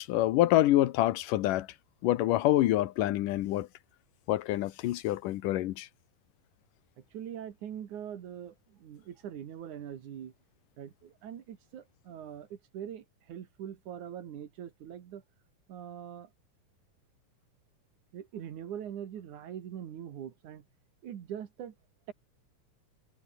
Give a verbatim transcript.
So, what are your thoughts for that? What how you are planning, and what what kind of things you are going to arrange? Actually, I think uh, the mm, it's a renewable energy, right? And it's uh, it's very helpful for our natures to like the uh, re- renewable energy rise in a new hopes, and it just a